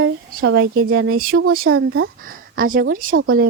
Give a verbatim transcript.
সবাইকে জানাই শুভ সন্ধ্যা। আশা করি সকলে